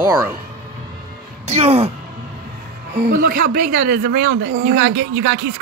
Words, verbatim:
Tomorrow. But look how big that is around it. You gotta get. You gotta keep.